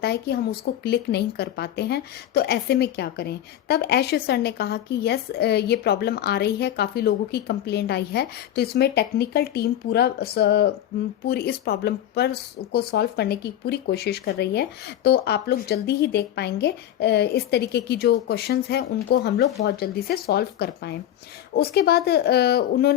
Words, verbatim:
है कि हम उसको क्लिक नहीं कर पाते हैं, तो ऐसे में क्या करें। तब ऐश सर ने कहा कि यस ये प्रॉब्लम आ रही है, काफ़ी लोगों की कंप्लेंट आई है, तो इसमें टेक्निकल टीम पूरा पूरी इस प्रॉब्लम पर को सॉल्व करने की पूरी कोशिश कर रही है। तो आप लोग जल्दी ही देख पाएंगे इस तरीके की जो क्वेश्चंस हैं उनको हम लोग बहुत जल्दी से सॉल्व कर पाएँ। उसके बाद उन्होंने